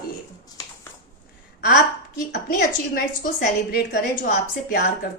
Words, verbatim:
आपकी अपनी अचीवमेंट्स को सेलिब्रेट करें जो आपसे प्यार करते